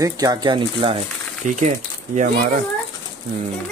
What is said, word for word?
क्या क्या निकला है। ठीक है, ये हमारा हम्म